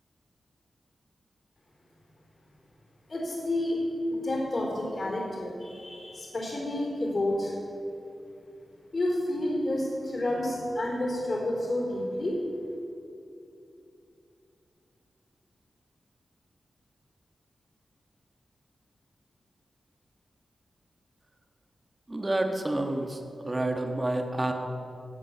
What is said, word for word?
It's the depth of the character, especially Kvoth. You feel his triumphs and his struggle so deeply. That sounds right up my alley.